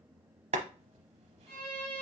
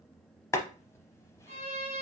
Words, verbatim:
(no speech)